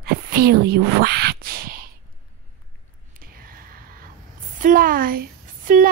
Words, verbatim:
I feel you watching. Fly, fly.